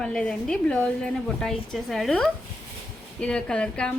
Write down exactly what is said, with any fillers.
పర్లేదండి, బ్లౌజ్లోనే బుటా ఇచ్చేసాడు. ఇది కలర్ కాంబినేషన్